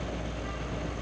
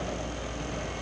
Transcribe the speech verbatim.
(no speech)